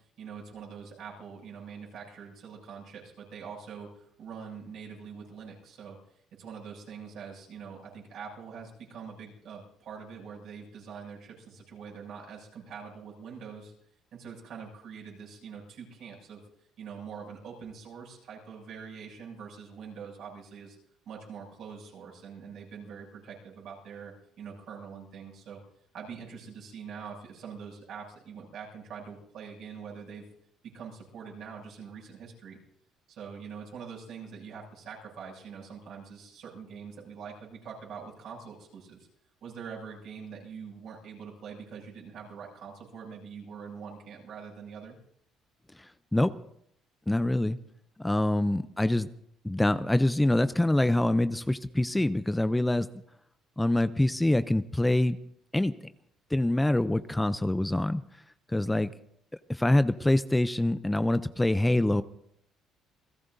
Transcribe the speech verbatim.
You know, it's one of those Apple, you know, manufactured silicon chips, but they also run natively with Linux. So it's one of those things, as you know, I think Apple has become a big uh, part of it, where they've designed their chips in such a way they're not as compatible with Windows. And so it's kind of created this, you know, two camps of, you know, more of an open source type of variation versus Windows obviously is much more closed source, and, and they've been very protective about their, you know, kernel and things. So I'd be interested to see now if, if some of those apps that you went back and tried to play again, whether they've become supported now just in recent history. So, you know, it's one of those things that you have to sacrifice, you know, sometimes is certain games that we like, like we talked about with console exclusives. Was there ever a game that you weren't able to play because you didn't have the right console for it? Maybe you were in one camp rather than the other? Nope, not really. Um, I just down, I just, you know, that's kind of like how I made the switch to P C, because I realized on my P C I can play anything. Didn't matter what console it was on, because like if I had the PlayStation and I wanted to play Halo,